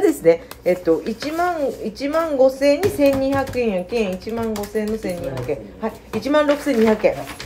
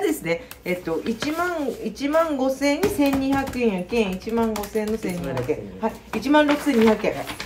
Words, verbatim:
ですね、えっと、いちまんごせんえんにせんにひゃくえんやけん、いちまんごせんえんのせんにひゃくえん。はい、いちまんろくせんにひゃくえん。